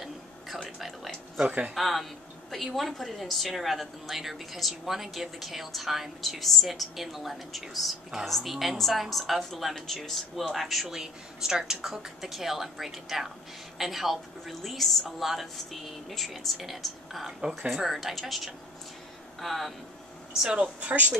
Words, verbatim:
been coated, by the way. Okay. Um, but you want to put it in sooner rather than later because you want to give the kale time to sit in the lemon juice because oh. the enzymes of the lemon juice will actually start to cook the kale and break it down and help release a lot of the nutrients in it um, okay. for digestion. Um, so it'll partially